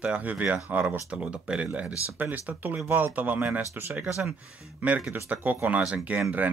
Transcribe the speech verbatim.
ja hyviä arvosteluita pelilehdissä. Pelistä tuli valtava menestys, eikä sen merkitystä kokonaisen genren